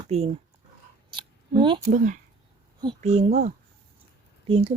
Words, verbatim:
ปิงเบิ่งปิงบ่ปิงคือ